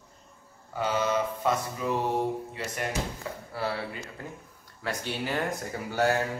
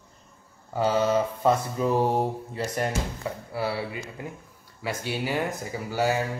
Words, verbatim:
uh, fast grow U S M uh, apa ni, mass gainer, saya akan blend